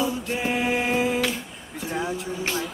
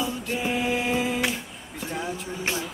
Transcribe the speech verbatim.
day.